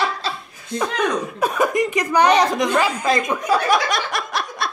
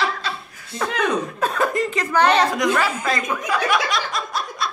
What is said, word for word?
Shoot. You can kiss my ass with this wrapping paper.